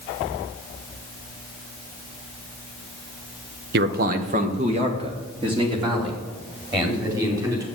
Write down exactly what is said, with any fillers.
He replied from Huiarca, his native valley, and that he intended to